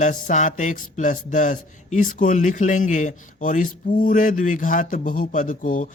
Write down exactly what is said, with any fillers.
plus सात x plus दस, इसको लिख लेंगे और इस पूरे द्विघात बहुपद को